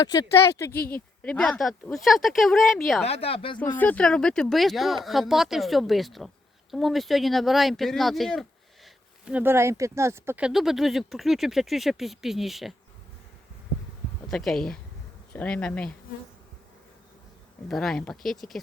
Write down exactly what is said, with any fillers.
Вчитесь тоді, ребята, зараз таке врем'я, да, да, що все треба робити швидко, хапати все швидко. Тому ми сьогодні набираємо п'ятнадцять, набираємо п'ятнадцять пакетів. Добре, друзі, включимося чуть ще пізніше. Отаке є. Все время ми збираємо пакетики.